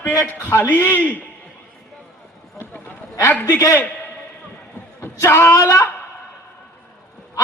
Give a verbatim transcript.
পেট খালি, একদিকে চাল